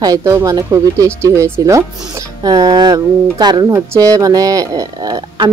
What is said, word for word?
খাইতেও মানে খুবই টেস্টি হয়েছিল। কারণ হচ্ছে মানে আমি